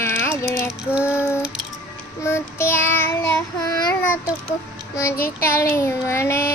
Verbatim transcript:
Ajuyaku mutia lehana tuku majitali mana